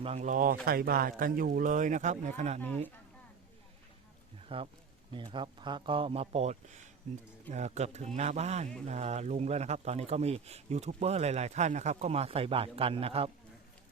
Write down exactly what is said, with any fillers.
กำลังรอใส่บาตรกันอยู่เลยนะครับในขณะนี้นะครับนี่ครับพระก็มาโปรดเกือบถึงหน้าบ้านลุงแล้วนะครับตอนนี้ก็มียูทูบเบอร์หลายๆท่านนะครับก็มาใส่บาตรกันนะครับ